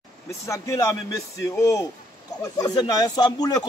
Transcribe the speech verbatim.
Monsieur Sakila, mais monsieur, oh, comment ça c'est là? Ça me boule